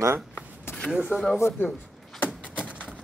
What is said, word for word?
né? Esse era o Mateus.